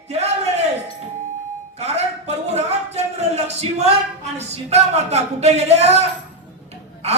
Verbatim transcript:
त्यावेळेस कारण प्रभू रामचंद्र लक्ष्मण आणि सीता माता कुठे गेल्या?